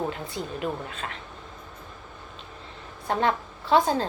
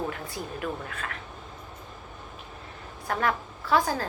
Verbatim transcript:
ทั้งสี่ฤดูนะคะสำหรับข้อเสนอ